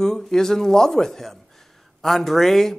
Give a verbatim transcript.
who is in love with him. Andre